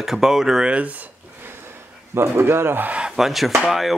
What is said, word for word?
the Kubota is. But we got a bunch of fireworks.